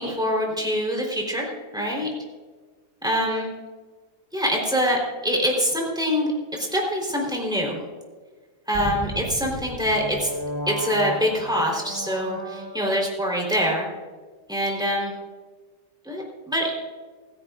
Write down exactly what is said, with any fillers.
forward to the future, right? Um, yeah, it's a it, it's something. It's definitely something new. Um, it's something that it's it's a big cost, so you know there's worry there, and um, but but